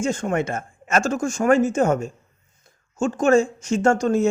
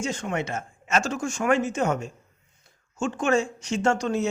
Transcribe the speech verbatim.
যে সময়টা এতটুকু সময় নিতে হবে, হুট করে সিদ্ধান্ত নিয়ে